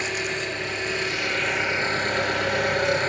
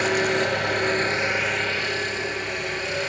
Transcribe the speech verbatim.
(no speech)